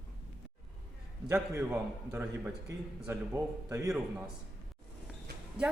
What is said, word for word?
Дякую вам, дорогі батьки, за любов та віру в нас.